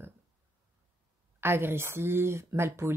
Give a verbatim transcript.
agressive, malpolie.